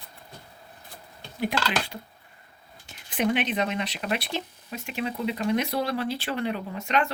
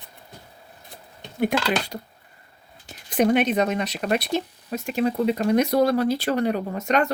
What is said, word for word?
І так решту. Все, ми нарізали наші кабачки ось такими кубиками. Не солимо, нічого не робимо. Зразу